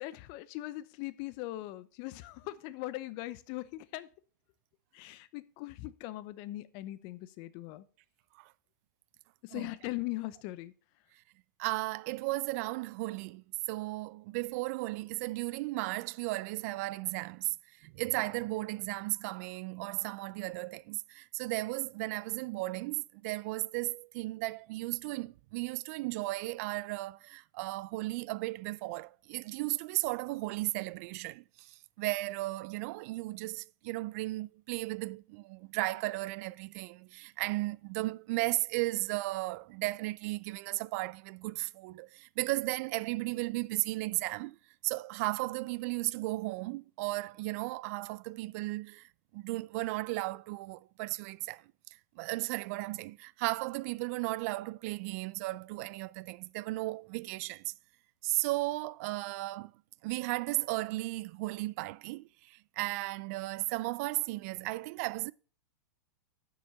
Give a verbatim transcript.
that she wasn't sleepy, so she was so upset. What are you guys doing? And we couldn't come up with any anything to say to her. So yeah, tell me your story. Uh, it was around Holi. So before Holi, so during March, we always have our exams. It's either board exams coming or some or the other things. So there was when I was in boardings, there was this thing that we used to en- we used to enjoy our uh, uh, Holi a bit before. It used to be sort of a Holi celebration where uh, you know you just you know bring play with the mm, dry color and everything, and the mess is uh, definitely giving us a party with good food, because then everybody will be busy in exam. So half of the people used to go home, or you know half of the people do, were not allowed to pursue exam. But- I'm sorry, what I'm saying, half of the people were not allowed to play games or do any of the things. There were no vacations. So uh, we had this early Holi party, and uh, some of our seniors, I think I was